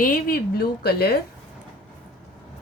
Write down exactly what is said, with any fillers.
navy blue colour,